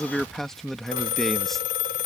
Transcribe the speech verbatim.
Elsevier passed from the time of day in the